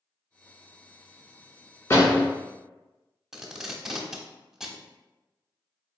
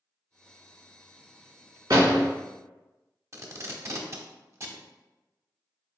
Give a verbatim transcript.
(no speech)